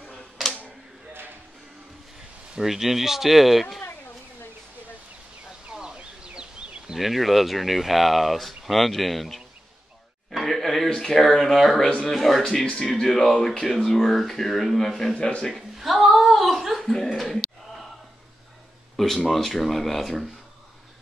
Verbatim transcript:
Where's Gingy stick? Ginger loves her new house. Huh, Ginge? And here's Karen, our resident artiste who did all the kids' work here. Isn't that fantastic? Hello! Yay. There's a monster in my bathroom.